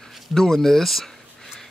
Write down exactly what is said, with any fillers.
doing this.